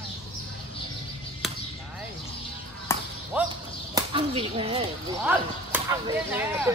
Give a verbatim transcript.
Ăn việc nè. Ăn việc nè.